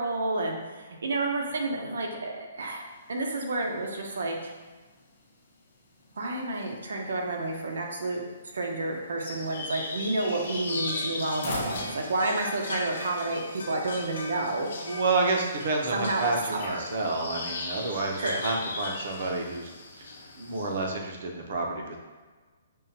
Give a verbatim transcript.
and, you know, I remember thinking, like, and this is where it was just like, why am I trying to go out of my way for an absolute stranger person when it's like, we know what we need to move on about? It's like, why am I still trying to accommodate people I don't even know? Well, I guess it depends on what path you want to sell. I mean, otherwise, you have to find somebody who's more or less interested in the property for